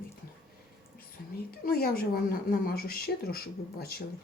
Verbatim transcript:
Видно, розумієте? Ну, я вже вам намажу щедро, щоб ви бачили.